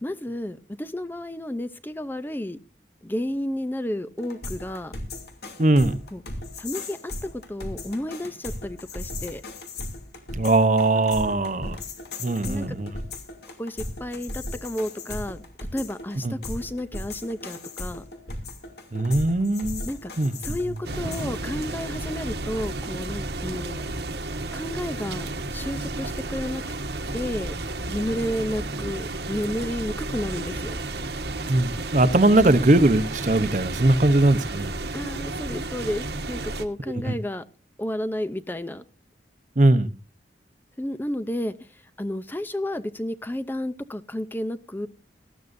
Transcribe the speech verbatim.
まず私の場合の寝つきが悪い原因になる多くが、うん、こうその日あったことを思い出しちゃったりとかして、ああ、うんうんうん、なんかこれ失敗だったかもとか、例えば明日こうしなきゃ、うん、ああしなきゃとか、うーん、なんかそういうことを考え始めると、こうなんか考えが収束してくれなくて眠れなく眠りにくくなるんですよ、うん、頭の中でぐるぐるしちゃうみたいな、そんな感じなんですかね。ああ、そうですそうです。なんかこう考えが終わらないみたいな、うん、それなのであの最初は別に階段とか関係なく